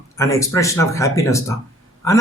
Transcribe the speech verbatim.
an expression of happiness தான்.